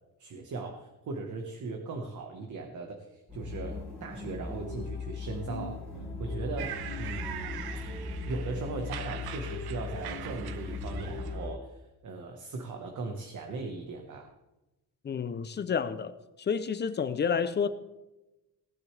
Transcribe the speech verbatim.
学校，或者是去更好一点的的，就是大学，然后进去去深造。我觉得，嗯，有的时候家长确实需要在教育这一方面，然后呃思考的更前卫一点吧。嗯，是这样的。所以其实总结来说，